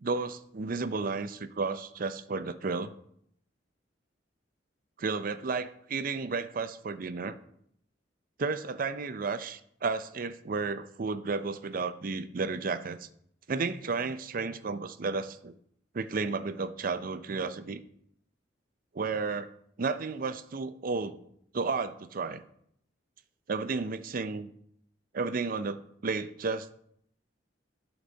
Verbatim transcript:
Those invisible lines we cross just for the thrill, thrill of it, like eating breakfast for dinner. There's a tiny rush as if we're food rebels without the leather jackets. I think trying strange combos let us reclaim a bit of childhood curiosity where nothing was too old, too odd to try. Everything mixing, everything on the plate just